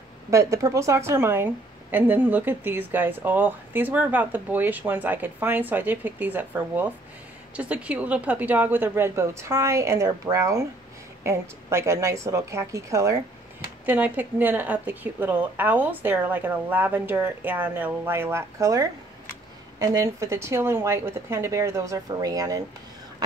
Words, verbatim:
But the purple socks are mine. And then look at these guys. Oh, these were about the boyish ones I could find, so I did pick these up for Wolf. Just a cute little puppy dog with a red bow tie, and they're brown and like a nice little khaki color. Then I picked Nina up the cute little owls. They're like in a lavender and a lilac color. And then for the teal and white with the panda bear, those are for Rhiannon.